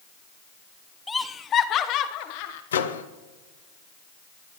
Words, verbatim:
(no speech)